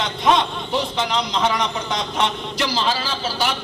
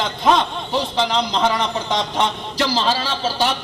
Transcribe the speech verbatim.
था तो उसका नाम महाराणा प्रताप था। जब महाराणा प्रताप